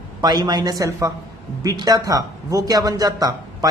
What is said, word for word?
pi minus alpha, beta था वो क्या बन जाता